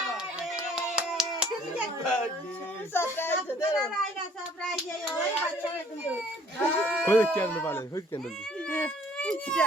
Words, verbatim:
surprise है surprise है कोई कैंडल वाले कोई कैंडल